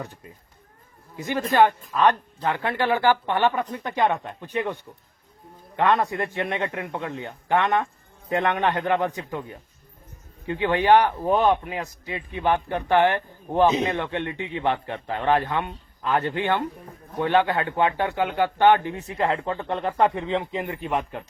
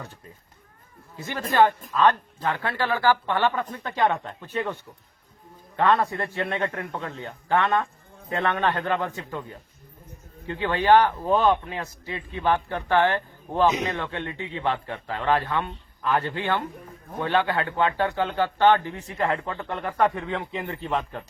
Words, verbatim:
कर चुके हैं। किसी वजह से आज झारखंड का लड़का पहला प्राथमिकता क्या रहता है, पूछिएगा उसको। कहा ना सीधे चेन्नई का ट्रेन पकड़ लिया, कहा ना तेलंगाना हैदराबाद शिफ्ट हो गया, क्योंकि भैया वो अपने स्टेट की बात करता है, वो अपने लोकेलिटी की बात करता है। और आज हम आज भी हम कोयला का हेडक्वार्टर कलकत्ता, डीवीसी का हेडक्वार्टर कलकत्ता, फिर भी हम केंद्र की बात करते हैं।